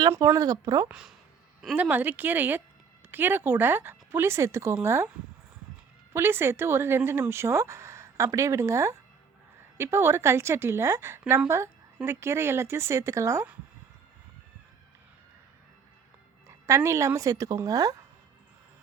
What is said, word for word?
எல்லாம் போனதுக்கப்புறம் இந்த மாதிரி கீரையை கீரை கூட புளி சேர்த்துக்கோங்க. புளி சேர்த்து ஒரு ரெண்டு நிமிஷம் அப்படியே விடுங்க. இப்போ ஒரு கல்சட்டியில் நம்ம இந்த கீரை எல்லாத்தையும் சேர்த்துக்கலாம். தண்ணி இல்லாமல் சேர்த்துக்கோங்க.